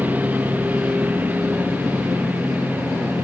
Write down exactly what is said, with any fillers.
(no speech)